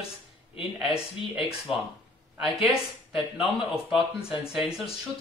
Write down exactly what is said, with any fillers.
in S V X one. I guess that number of buttons and sensors should